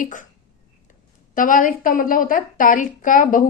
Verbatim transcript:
तारीख, तवारीख का मतलब होता है तारीख का बहु